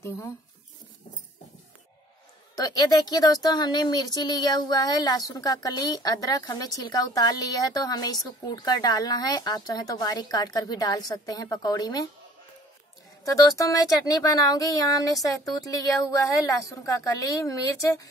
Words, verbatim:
हूँ। तो ये देखिए दोस्तों, हमने मिर्ची लिया हुआ है, लहसुन का कली, अदरक हमने छिलका उतार लिया है। तो हमें इसको कूट कर डालना है। आप चाहें तो बारीक काट कर भी डाल सकते हैं पकौड़ी में। तो दोस्तों मैं चटनी बनाऊंगी। यहाँ हमने सहतूत लिया हुआ है, लहसुन का कली, मिर्च,